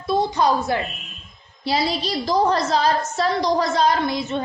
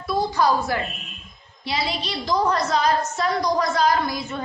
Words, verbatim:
two thousand यानी कि दो हजार सन दो हजार में जो